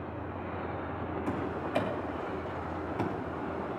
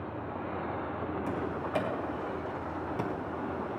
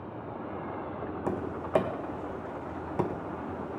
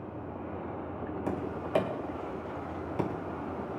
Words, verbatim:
(no speech)